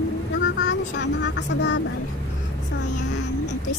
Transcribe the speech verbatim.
nakakaano siya, nakakasagabal. So, ayan. Ganito